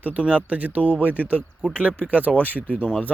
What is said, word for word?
तर तुम्ही आत्ता जिथं उभं आहे तिथं कुठल्या पिकाचा वास येतोय तुम्हाला?